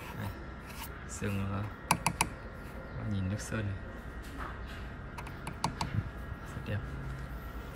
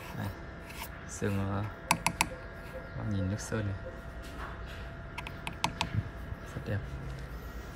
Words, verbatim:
Đây, sương nó nhìn nước sơn này rất đẹp.